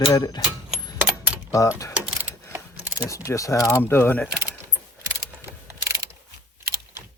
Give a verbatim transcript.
did it, but it's just how I'm doing it.